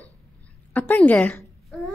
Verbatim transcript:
அப்பா எங்க?